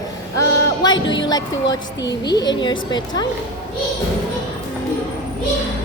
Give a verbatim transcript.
Uh, why do you like to watch T V in your spare time?